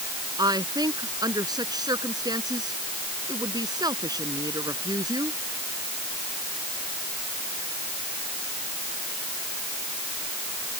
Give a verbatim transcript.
I think, under such circumstances, it would be selfish in me to refuse you.